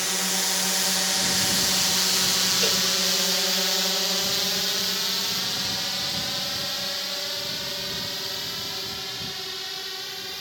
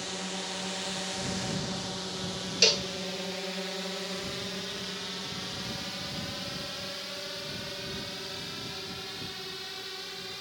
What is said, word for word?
(no speech)